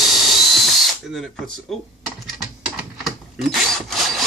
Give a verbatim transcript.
and then it puts, oh, oops.